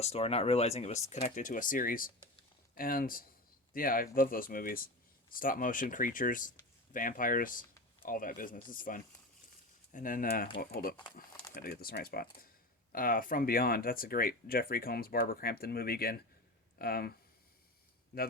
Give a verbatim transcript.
store, not realizing it was connected to a series. And yeah, I love those movies. Stop motion creatures, vampires, all that business. It's fun. And then, uh, well, hold up. Gotta get this in the right spot. Uh, From Beyond. That's a great Jeffrey Combs, Barbara Crampton movie again. Um, another